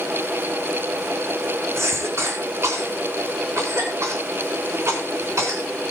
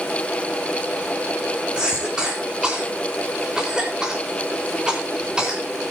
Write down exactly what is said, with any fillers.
(no speech)